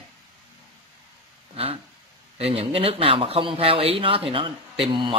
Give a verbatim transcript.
Đó. Thì những cái nước nào mà không theo ý nó thì nó tìm mọi